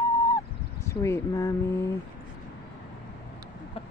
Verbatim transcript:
Sweet mommy.